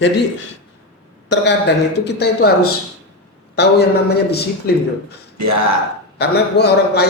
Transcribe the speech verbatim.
Jadi terkadang itu kita itu harus tahu yang namanya disiplin, bro. Ya. Karena gua orang